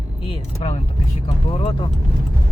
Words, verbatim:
І з правим показчиком повороту